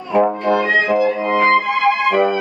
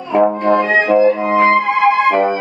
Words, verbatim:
(no speech)